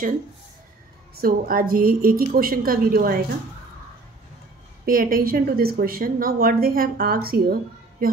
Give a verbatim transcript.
सो so, आज ये एक ही क्वेश्चन का वीडियो आएगा. Pay attention to this question. Now what they have asked here,